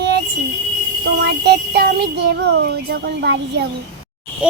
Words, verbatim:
পেয়েছি, তোমাদের তো আমি দেবো যখন বাড়ি যাব।